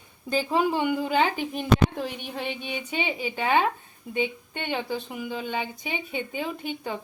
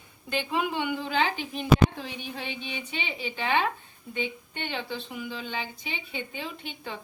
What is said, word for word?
দেখুন বন্ধুরা, টিফিনটা তৈরি হয়ে গিয়েছে। এটা দেখতে যত সুন্দর লাগছে, খেতেও ঠিক তত